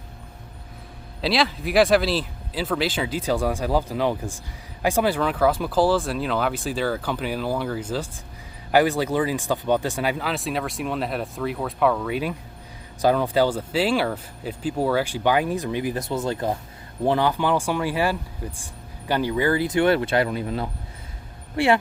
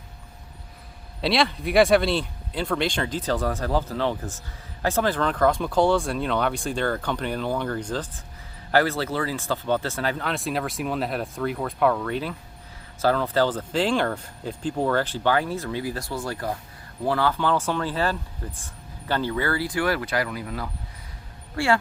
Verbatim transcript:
And yeah, if you guys have any information or details on this, I'd love to know, because I sometimes run across McCulloughs, and you know, obviously they're a company that no longer exists. I always like learning stuff about this, and I've honestly never seen one that had a three horsepower rating. So I don't know if that was a thing, or if, if people were actually buying these, or maybe this was like a one-off model somebody had. If it's got any rarity to it, which I don't even know. But yeah,